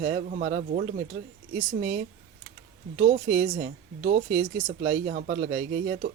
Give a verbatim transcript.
है हमारा volt meter, इसमें दो फेज़ हैं, दो फेज़ की सप्लाई यहाँ पर लगाई गई है। तो